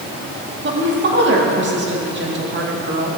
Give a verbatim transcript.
But my father, persisted the gentle-hearted girl,